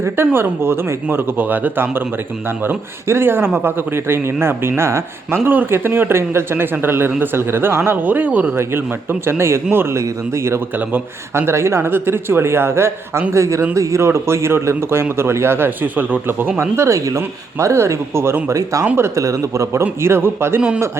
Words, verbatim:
Return வரும்போதும் எக்மோருக்கு போகாது, தாம்பரம் வரைக்கும் தான் வரும். இறுதியாக நம்ம பார்க்கக்கூடிய ட்ரெயின் என்ன அப்படின்னா, மங்களூருக்கு எத்தனையோ ட்ரெயின்கள் சென்னை சென்ட்ரலில் இருந்து செல்கிறது. ஆனால் ஒரே ஒரு ரயில் மட்டும் சென்னை எக்மோரில் இருந்து இரவு கிளம்பும். அந்த ரயிலானது திருச்சி வழியாக அங்கே இருந்து ஈரோடு போய் ஈரோட்டிலிருந்து கோயம்புத்தூர் வழியாக அஸ் யூஸ்வல் ரூட்டில் போகும். அந்த ரயிலும் மறு அறிவிப்பு வரும் வரை தாம்பரத்திலிருந்து புறப்படும். இரவு பதினொன்று